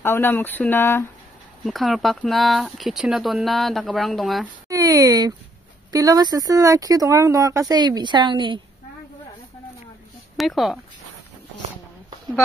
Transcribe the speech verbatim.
Auna maksuna mukhang pakna kitchen donna dakabarang donga. Eh, pila ba susula cute dongarang donga kasi bisarang ni. May ko.